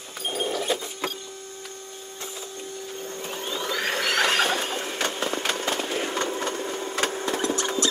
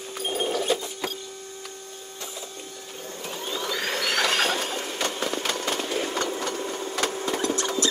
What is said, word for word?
(no speech)